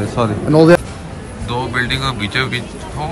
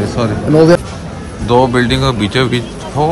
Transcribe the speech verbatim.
सारे दो बिल्डिंग बीचों बीच